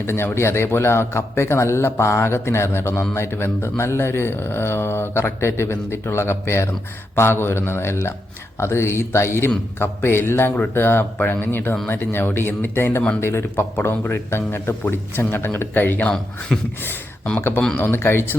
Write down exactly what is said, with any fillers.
ഇട്ട് ഞവടി. അതേപോലെ ആ കപ്പയൊക്കെ നല്ല പാകത്തിനായിരുന്നു കേട്ടോ, നന്നായിട്ട് വെന്ത് നല്ലൊരു കറക്റ്റായിട്ട് വെന്തിട്ടുള്ള കപ്പയായിരുന്നു പാകം വരുന്നത് എല്ലാം. അത് ഈ തൈരും കപ്പയും എല്ലാം കൂടെ ഇട്ട് ആ പഴങ്ങഞ്ഞിട്ട് നന്നായിട്ട് ഞവടി, എന്നിട്ട് അതിൻ്റെ മണ്ടയിൽ ഒരു പപ്പടവും കൂടെ ഇട്ട് അങ്ങോട്ട് പൊടിച്ചങ്ങോട്ട് അങ്ങോട്ട് കഴിക്കണം. നമുക്കപ്പം ഒന്ന് കഴിച്ച്